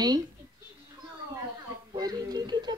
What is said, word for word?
Me? What do you think it's a